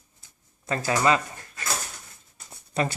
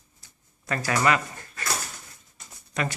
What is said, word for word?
ตั้งใจมากตั้งใจ